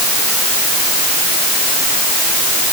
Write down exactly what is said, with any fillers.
(no speech)